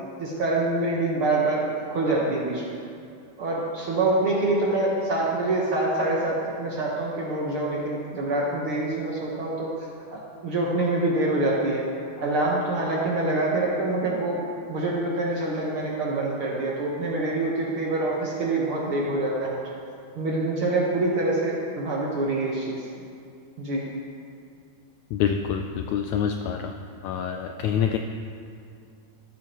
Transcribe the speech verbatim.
जिस कारण मेरी नींद बार-बार खुल जाती है बीच में। और सुबह उठने के लिए तो मैं सात बजे सात साढ़े सात तक मैं चाहता हूँ कि मैं उठ जाऊँ, लेकिन जब रात में देरी से मैं सोता हूँ तो अ, मुझे उठने में भी देर हो जाती है। अलार्म तो हालाँकि मैं लगा के रखता हूँ, मगर वो मुझे भी पता नहीं चलता कि मैंने कब बंद कर दिया, तो उठने में देरी होती है, तो कई बार ऑफ़िस के लिए बहुत लेट हो जाता है मुझे। तो मेरी दिनचर्या पूरी तरह से प्रभावित हो रही है इस चीज़ से। जी। बिल्कुल, बिल्कुल समझ पा रहा हूँ और कहीं न कहीं